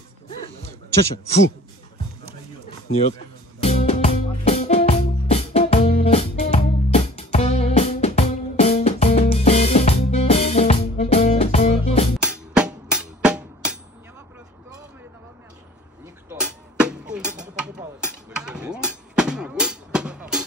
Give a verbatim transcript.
Че-че? Фу! Нет. Никто.